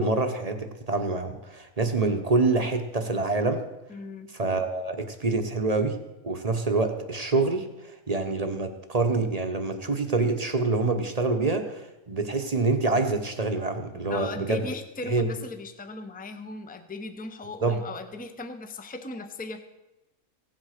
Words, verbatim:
مرة في حياتك تتعاملي معاهم، ناس من كل حتة في العالم. مم. فاكسبيرينس حلوة قوي. وفي نفس الوقت الشغل، يعني لما تقارني، يعني لما تشوفي طريقة الشغل اللي هما بيشتغلوا بيها، بتحسي ان انت عايزة تشتغلي معاهم، اللي اه هو قد ايه بجد بيحترموا هي الناس اللي بيشتغلوا معاهم، قد ايه بيدوهم حقوقهم، او بالظبط. قد ايه بيهتموا بنفس صحتهم النفسية.